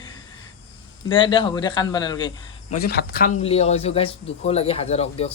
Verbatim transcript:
দে দে হ'ব দে কান্দবা নালাগে মই যে ভাত খাম বুলি কৈছোঁ গাইছ দুখ লাগে হাজাৰ হওক দিয়ক